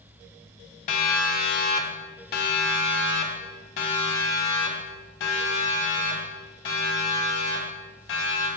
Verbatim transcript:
(no speech)